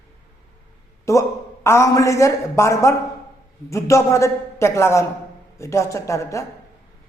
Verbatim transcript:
তো আওয়ামী লীগের বারবার যুদ্ধ অপরাধের ট্যাগ লাগানো, এটা হচ্ছে একটা আরেকটা